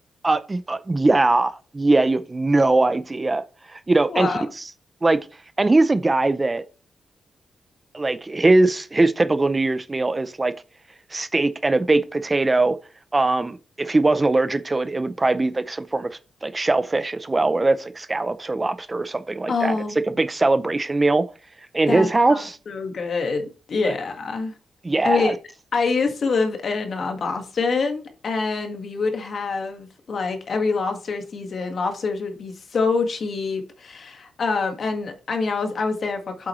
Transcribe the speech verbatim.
Uh, yeah, yeah, you have no idea, you know. Wow. And he's like, and he's a guy that, like, his his typical New Year's meal is like steak and a baked potato. Um, if he wasn't allergic to it, it would probably be like some form of like shellfish as well, where that's like scallops or lobster or something like oh. that. It's like a big celebration meal in that his house. So good, yeah. Yeah. I mean, I used to live in uh, Boston, and we would have like every lobster season, lobsters would be so cheap. Um, and I mean, I was I was there for a couple